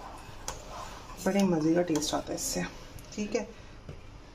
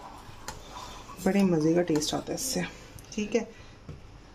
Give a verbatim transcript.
बड़े मज़े का टेस्ट आता है इससे। ठीक है,